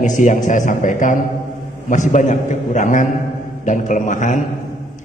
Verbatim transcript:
Misi yang saya sampaikan masih banyak kekurangan dan kelemahan